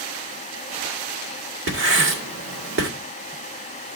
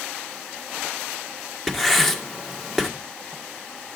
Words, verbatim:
(no speech)